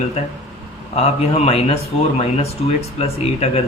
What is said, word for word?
मिलता है। आप यहाँ minus four minus two x plus eight अगर